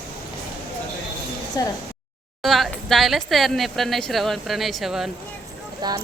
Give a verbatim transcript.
चला जायलाच तयार नाही. प्रणय श्रवण प्रणय श्रवण